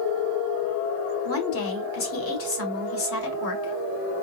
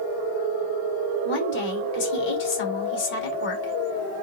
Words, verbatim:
One day, as he ate some while he sat at work,